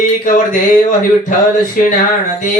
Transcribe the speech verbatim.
cover Dev Vitthal Shri Dnyandev